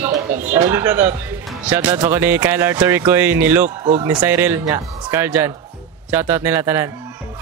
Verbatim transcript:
Shoutout. Shoutout pa ko ni Kyle Arthur Ricoy, ni Luke, ug ni Cyril nya, Scarjan. Shoutout nila tanan.